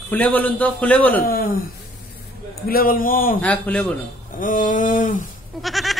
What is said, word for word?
খুলে বলুন তো, খুলে বলুন। খুলে বলবো? হ্যাঁ খুলে বলুন।